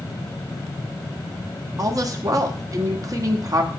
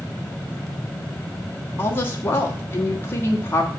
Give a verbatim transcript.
all this wealth and you're pleading poverty.